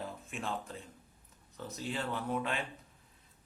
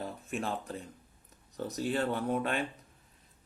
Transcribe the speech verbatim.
uh, phenolphthalein. So see here one more time,